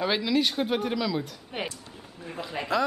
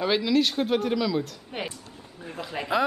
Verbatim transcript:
Hij weet nog niet zo goed wat hij ermee moet. Nee, moet je wel gelijk.